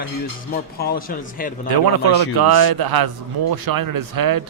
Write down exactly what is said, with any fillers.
He uses more polish on his head, but not They want to follow a guy that has more shine on his head